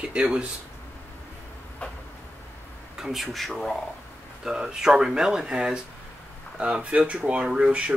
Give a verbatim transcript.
it was comes from Syrah. The strawberry melon has um, filtered water, real sugar.